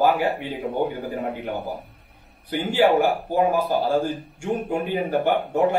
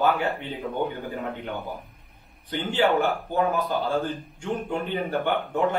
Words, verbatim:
வாங்க வீடியோக்கு போவோம். இதை பத்தி நம்ம டீட்டெயிலா பார்ப்போம். ஸோ இந்தியாவில் போன மாசம் அதாவது ஜூன் டுவெண்ட்டி நைன் தப்ப டோட்டலா